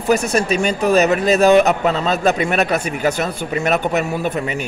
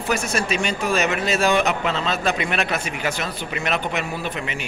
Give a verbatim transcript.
Fue ese sentimiento de haberle dado a Panamá la primera clasificación, su primera Copa del Mundo femenina.